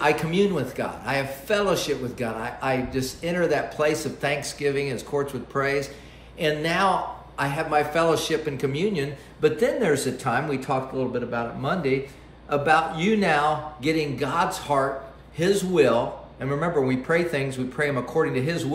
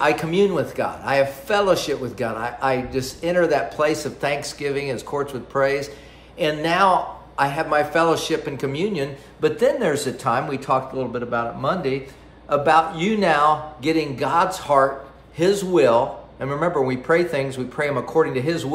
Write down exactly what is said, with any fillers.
I commune with God. I have fellowship with God. I, I just enter that place of thanksgiving, His courts with praise. And now I have my fellowship and communion. But then there's a time, we talked a little bit about it Monday, about you now getting God's heart, His will. And remember, we pray things, we pray them according to His will.